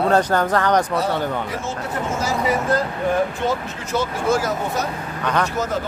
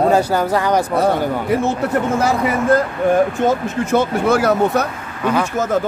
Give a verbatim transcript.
O'ynashlarimiz havas boshlanadi. Endi o'rtacha buni narxi endi uch yuz oltmish ga uch yuz oltmish bo'lgan bo'lsa, uch kvadrat